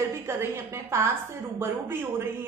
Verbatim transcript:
भी कर रही हैं, अपने फैंस से रूबरू भी हो रही हैं।